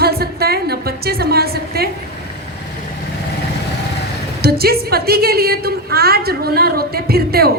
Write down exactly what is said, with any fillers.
संभाल सकता है, न बच्चे संभाल सकते। तो जिस पति के लिए तुम आज रोना रोते फिरते हो,